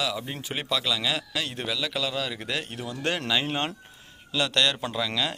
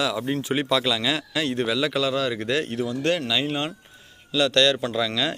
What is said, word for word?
அப்படின்னு சொல்லி பார்க்கலாங்க. இது வெள்ளை கலராக இருக்குது. இது வந்து நைலான்ல தயார் பண்ணுறாங்க.